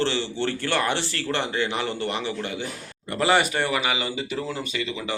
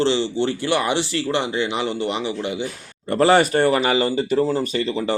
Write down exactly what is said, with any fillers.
ஒரு ஒரு கிலோ அரிசி கூட அன்றைய நாள் வந்து வாங்கக்கூடாது. பிரபல அஷ்டயோக நாளில் வந்து திருமணம் செய்து கொண்ட